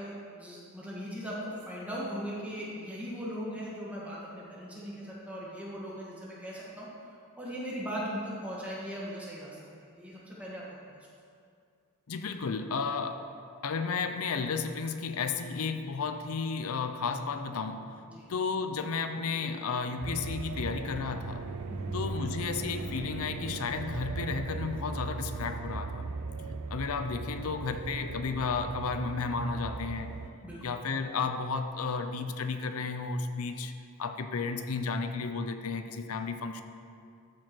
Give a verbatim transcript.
मतलब ये चीज़ आपको फाइंड आउट होगी कि यही वो लोग हैं जो मैं बात अपने पेरेंट्स से नहीं कह सकता और ये वो लोग हैं जिनसे मैं कह सकता हूँ और ये मेरी बात उन तक पहुँचाएँगे या मुझे सही रास्ता दिखाएँगे। ये सबसे पहले आपको करना चाहिए। जी, बिल्कुल। अ, अगर मैं अपने एल्डर सिब्लिंग्स की ऐसी एक बहुत ही अ, ख़ास बात बताऊँ, जी। तो जब मैं अपने अ, यूपीएससी की तैयारी कर रहा था, हुँ, तो मुझे ऐसी एक फ़ीलिंग आई कि शायद घर पे रहकर मैं बहुत ज़्यादा डिस्ट्रैक्ट हो रहा था। अगर आप देखें तो घर पे कभी बा कभार मेहमान आ जाते हैं या बिल्कुल। फिर आप बहुत अ, डीप स्टडी कर रहे हो, उस बीच आपके पेरेंट्स कहीं जाने के लिए बोल देते हैं किसी फैमिली फंक्शन